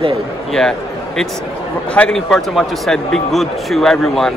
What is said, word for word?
Yeah, it's highly important what you said, be good to everyone.